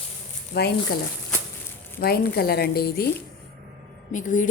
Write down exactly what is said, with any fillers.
wine colour wine colour అండి ఇది మీకు వీడియో